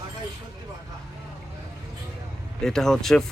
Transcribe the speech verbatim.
এটা হচ্ছে